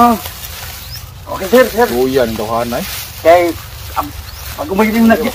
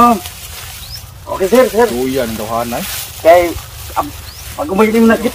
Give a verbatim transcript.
Oke, sir, sir. Oh iya, nih tahan, nih. Kayak, aku mau jadi menit.